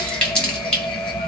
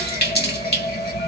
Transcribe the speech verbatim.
(no speech)